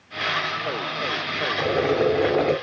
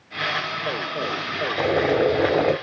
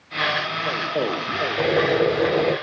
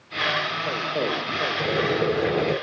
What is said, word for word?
(no speech)